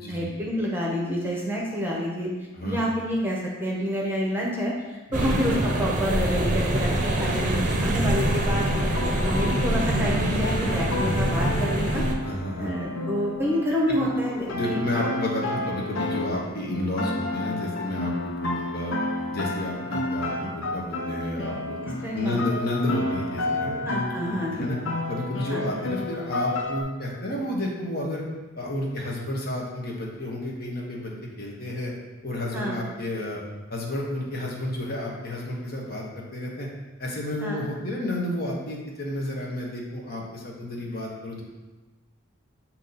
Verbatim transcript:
चाहे ड्रिंक लगा लीजिए, चाहे स्नैक्स लगा लीजिए या हुँ, फिर ये कह सकते हैं डिनर या लंच है, तो हम फिर उसका प्रॉपर तरीके से रख के खाते हैं। खाने वाने के बाद हमें भी थोड़ा-सा टाइम मिलता है कि बैठने का, बात करने का। हाँ, हाँ, हाँ। अ, तो कई घरों में होता है देखो कि मैं आपको बताता हूँ कभी-कभी जो आपके इन-लॉज़ होते हैं, जैसे मैं आपको बोलूँगा, जैसे आपकी क्या आपको क्या बोलते हैं आप सिस्टर इन लॉ। नंद नंद हो गई जैसे घर में, हाँ, हाँ, हाँ, है ना? ठीक है। कभी-कभी जो हाँ, आते हैं ना फिर आपको कहते हैं ना वो देखो वो अगर अ, उनके हस्बैंड साथ होंगे, बच्चे होंगे, कहीं न कहीं बच्चे खेलते हैं और हस्बैंड हाँ, आपके अ, हस्बैंड उनके हस्बैंड जो है आपके हस्बैंड के साथ बात करते रहते हैं। ऐसे में वो हाँ, होती है ना नंद वो आती है किचन में ज़रा मैं देखूँ आपके साथ उधर ही बात करूँ तो